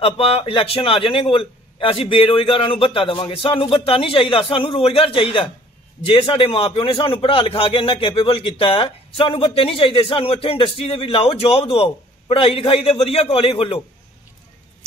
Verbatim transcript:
ਆਪਾਂ ਇਲੈਕਸ਼ਨ ਆ ਜਾਣੇ ਕੋਲ ਅਸੀਂ ਬੇਰੋਜ਼ਗਾਰਾਂ ਨੂੰ ਭੱਤਾ ਦੇਵਾਂਗੇ। ਸਾਨੂੰ ਭੱਤਾ ਨਹੀਂ ਚਾਹੀਦਾ, ਸਾਨੂੰ ਰੋਜ਼ਗਾਰ ਚਾਹੀਦਾ। ਜੇ ਸਾਡੇ ਮਾਪਿਓ ਨੇ ਸਾਨੂੰ ਪੜ੍ਹਾ ਲਿਖਾ ਕੇ ਇੰਨਾ ਕੈਪੇਬਲ ਕੀਤਾ ਹੈ, ਸਾਨੂੰ ਭੱਤੇ ਨਹੀਂ ਚਾਹੀਦੇ। ਸਾਨੂੰ ਇੱਥੇ ਇੰਡਸਟਰੀ ਦੇ ਵੀ ਲਾਓ, ਜੌਬ ਦਵਾਓ, ਪੜ੍ਹਾਈ ਲਿਖਾਈ ਦੇ ਵਧੀਆ ਕਾਲਜ ਖੋਲੋ।